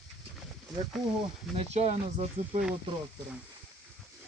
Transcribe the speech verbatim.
якого нечайно зацепило трактором.